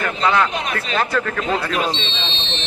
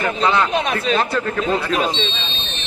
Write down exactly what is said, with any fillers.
তারা ঠিক মঞ্চে থেকে বলছিল।